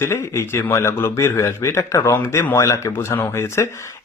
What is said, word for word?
দিলে এই যে ময়লাগুলো বের হয়ে আসবে। এটা একটা রং দিয়ে ময়লাকে বোঝানো হয়েছে।